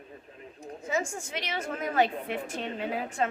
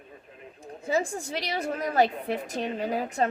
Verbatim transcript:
Since this video is only like fifteen minutes, I'm